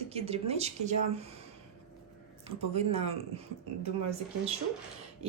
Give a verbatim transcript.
Такі дрібнички я повинна, думаю, закінчу.